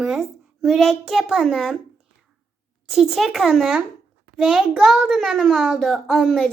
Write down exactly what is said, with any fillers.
Mürekkep Hanım, Çiçek Hanım ve Golden Hanım oldu. Onları